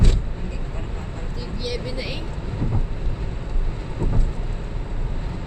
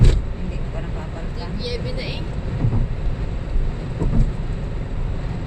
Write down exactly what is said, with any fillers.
Hindi ka na papalitan. Yung na eh.